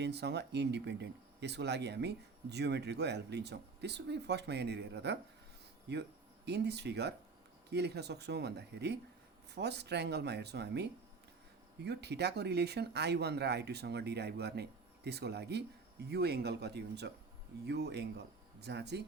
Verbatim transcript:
प्लेनसँग independent, यसको लागि हामी जियोमेट्रीको हेल्प लिन्छौँ। त्यसोभए फर्स्टमा यहाँनिर हेर त, यो इन दिस फिगर के लेख्न सक्छौँ भन्दाखेरि फर्स्ट ट्रायङ्गलमा हेर्छौँ हामी यो थीटाको रिलेसन आई वान र आई टू सँग डिराइभ गर्ने। त्यसको लागि यो एङ्गल कति हुन्छ, यो एङ्गल जहाँ चाहिँ